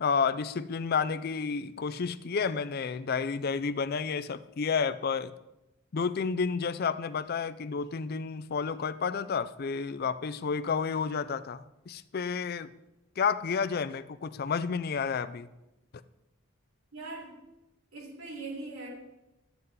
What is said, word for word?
Discipline में आने की कोशिश की है मैंने। डायरी डायरी बनाई है, सब किया है, पर दो तीन दिन जैसे आपने बताया कि दो तीन दिन फॉलो कर पाता था, फिर वापस वही का वही हो जाता था। इस पे क्या किया जाए, मेरे को कुछ समझ में नहीं आ रहा है अभी। यार, इस पे यही है